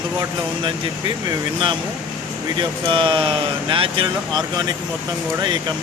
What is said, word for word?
అందుబాటులో ఉందని చెప్పి మేము విన్నాము. వీటి యొక్క న్యాచురల్ ఆర్గానిక్ మొత్తం కూడా ఈ